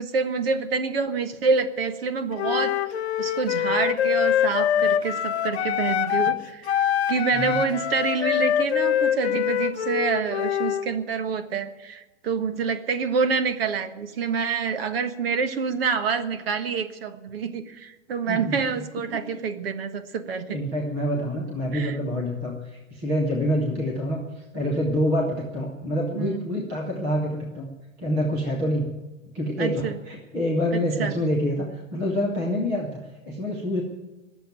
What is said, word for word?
उससे मुझे पता नहीं क्यों हमेशा ही लगता है, इसलिए मैं बहुत उसको झाड़ के और साफ करके सब करके पहनती हूँ। कि मैंने वो इंस्टा रील वील देखी है ना, कुछ अजीब-अजीब से शूज़ के अंदर वो होता है, तो मुझे लगता है कि वो ना निकल आए, इसलिए मैं अगर मेरे शूज़ ने आवाज़ निकाली एक शब्द भी तो मैंने उसको उठा के फेंक देना है सबसे पहले। इनफैक्ट मैं बताऊँ ना, तो मैं भी मतलब बहुत डरता हूँ। इसीलिए जब भी मैं जूते लेता हूँ ना, पहले उसे दो बार पटकता हूँ, मतलब पूरी हुँ। पूरी ताकत लगा के पटकता हूँ कि अंदर कुछ है तो नहीं। क्योंकि एक अच्छा, बार एक बार मैंने अच्छा। सच में देख लिया था, मतलब उस बार पहनने नहीं आ रहा था। ऐसे मैंने शूज़